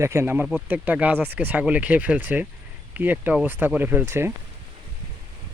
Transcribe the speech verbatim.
দেখেন আমার প্রত্যেকটা গাছ আজকে ছাগলে খেয়ে ফেলছে, কি একটা অবস্থা করে ফেলছে।